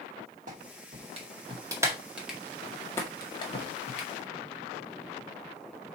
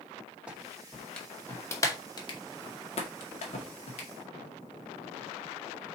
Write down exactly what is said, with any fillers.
(no speech)